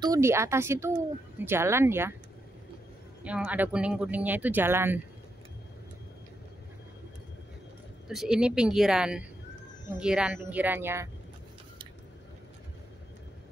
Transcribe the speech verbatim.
Itu di atas itu jalan ya, yang ada kuning-kuningnya itu jalan. Terus ini pinggiran, pinggiran-pinggirannya.